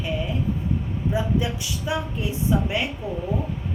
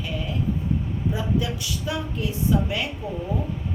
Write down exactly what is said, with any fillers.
है प्रत्यक्षता के समय को